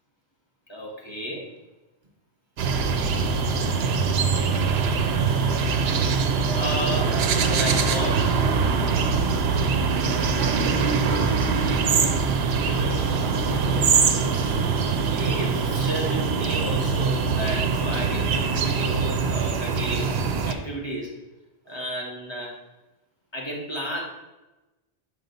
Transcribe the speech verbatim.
Okay. Uh, nice one. Yes, genuinely also, and I get flexibility over uh, continuing activities, and uh, I can plan